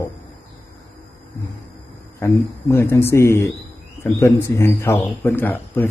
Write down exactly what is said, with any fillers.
คันเมื่อจังซี่คันเพิ่นสิให้เข้าเพิ่นก็เปิด